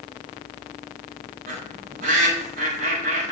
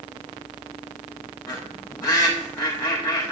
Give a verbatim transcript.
(no speech)